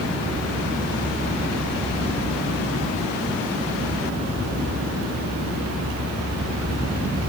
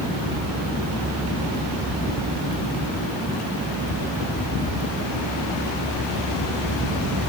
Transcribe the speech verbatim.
(no speech)